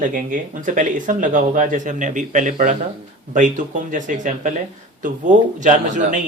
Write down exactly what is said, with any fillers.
लगेंगे उनसे पहले इसम लगा होगा, जैसे हमने अभी पहले पढ़ा था बैतुकुम जैसे एग्जाम्पल है, तो वो जार मजरूर नहीं